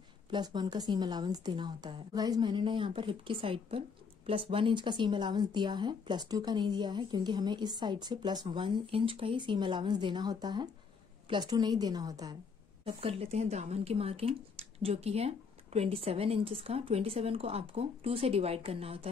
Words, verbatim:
Plus one का सीम allowance देना होता है। गाइज मैंने ना यहाँ पर हिप की साइड पर प्लस वन इंच का सीम अलावेंस दिया है, प्लस टू का नहीं दिया है, क्योंकि हमें इस साइड से प्लस वन इंच का ही सीम अलावेंस देना होता है, प्लस टू नहीं देना होता है। अब कर लेते हैं दामन की मार्किंग, जो कि है ट्वेंटी सेवन इंचेस का। ट्वेंटी सेवन को आपको टू से डिवाइड करना होता है।